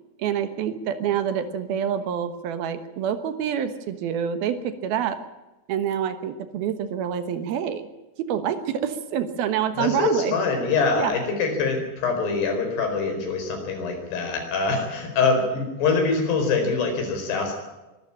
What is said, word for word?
And I think that now that it's available for like local theaters to do, they picked it up. And now I think the producers are realizing, hey, people like this. And so now it's on This is Broadway. fun. Yeah, Yeah. I think I could probably, I would probably enjoy something like that. Uh, uh, m- one of the musicals I do like is Assassin.